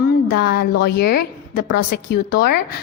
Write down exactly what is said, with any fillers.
the lawyer, the prosecutor,